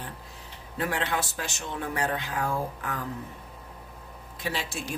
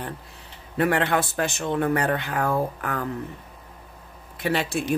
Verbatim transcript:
No matter how special, no matter how um, connected you